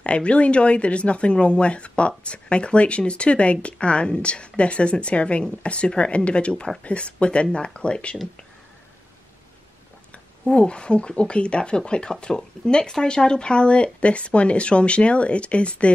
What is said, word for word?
I really enjoy, there is nothing wrong with, but my collection is too big and this isn't serving a super individual purpose within that collection. Oh, okay, that felt quite cutthroat. Next eyeshadow palette, this one is from Chanel. It is the